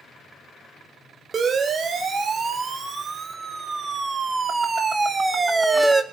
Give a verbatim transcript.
(no speech)